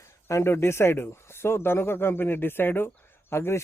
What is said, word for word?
And decide. So Dhanuka company decide, agri